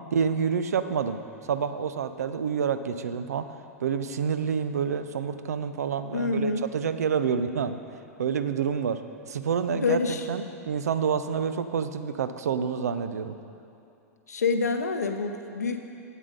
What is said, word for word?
diye yürüyüş yapmadım. Sabah o saatlerde uyuyarak geçirdim falan. Böyle bir sinirliyim, böyle somurtkanım falan. Yani böyle çatacak yer arıyorum yani. Öyle bir durum var. Sporun da gerçekten insan doğasına böyle çok pozitif bir katkısı olduğunu zannediyorum. Şey derler ya, bu büyük